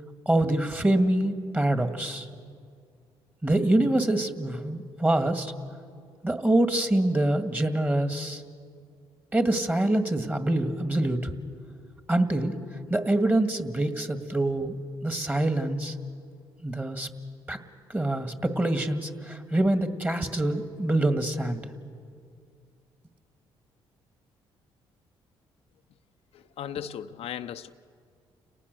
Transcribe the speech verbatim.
of the Fermi paradox. The universe is vast, the odds seem the generous, yet the silence is ablu- absolute until the evidence breaks through the silence. The spec- uh, speculations remain the castle built on the sand. Understood. I understood.